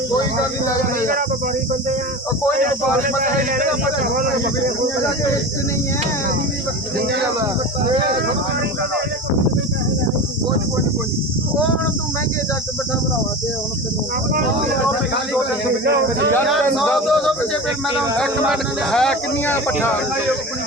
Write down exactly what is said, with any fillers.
ਕੋਈ ਗੱਲ ਨਹੀਂ ਲੱਗਦੀ ਕਿਹੜਾ ਵਪਾਰੀ ਬੰਦੇ ਆ ਕੋਈ ਨਹੀਂ ਵਪਾਰੀ ਬੰਦੇ ਹੈ ਜਿਹੜਾ ਪਤਾ ਵਿੱਚ ਨਹੀਂ ਹੈ ਅਸੀਂ ਵੀ ਬੱਕਰੀ ਗੱਲ ਕੋਈ ਕੋਈ ਕੋਈ ਉਹ ਹੁਣ ਤੂੰ ਮਹਿੰਗੇ ਜੱਗ ਬੱਠਾ ਭਰਾਵਾ ਤੇ ਹੁਣ ਤੈਨੂੰ ਯਾਰ ਸੌ ਦੋ ਸੌ ਪਿੱਛੇ ਫਿਰ ਮੈਂ ਤਾਂ ਹੈ ਕਿੰਨੀਆਂ ਪੱਠਾ